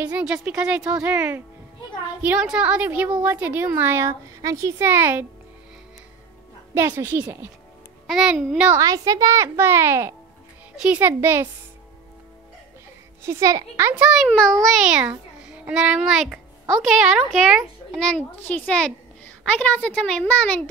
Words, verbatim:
Just because I told her, hey guys, you don't tell other people what to do, Maya. And she said, that's what she said. And then, no, I said that, but she said this. She said, I'm telling Malaya. And then I'm like, okay, I don't care. And then she said, I can also tell my mom and